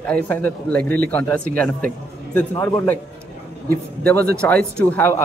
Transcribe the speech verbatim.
I find that like really contrasting kind of thing. So it's not about like, if there was a choice to have